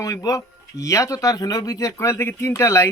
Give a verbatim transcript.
ইয়া তো তার ফেনোর ভিতরে কয়েল থেকে তিনটা লাইন